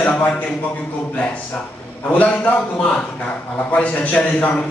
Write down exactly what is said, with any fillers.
la parte un po' più complessa. La modalità automatica alla quale si accede tramite